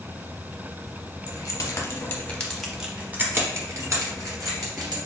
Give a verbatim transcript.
(no speech)